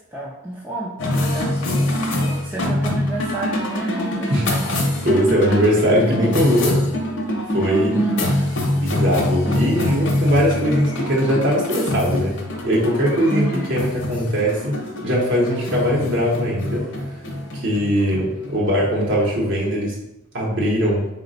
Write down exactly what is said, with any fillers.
Tá com fome? Você foi pro aniversário do meu Foi o seu aniversário que nem comeu. Foi bizarro. E com várias coisinhas pequenas já tava estressado, né? E aí qualquer coisinha pequena que acontece já faz a gente ficar mais bravo ainda. Que o bar, quando tava chovendo, eles abriram